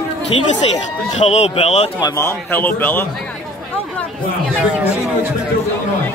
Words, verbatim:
Can you just say hello, Bella, to my mom? Hello, Bella.